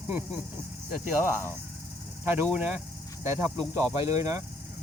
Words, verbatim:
จะเชื่อเปล่าถ้าดูนะแต่ถ้าปรุงต่อไปเลยนะ